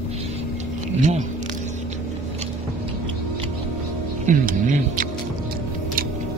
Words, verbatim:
อืมอืม